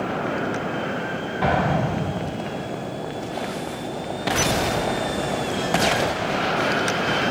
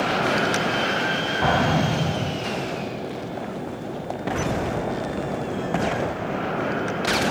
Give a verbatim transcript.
(no speech)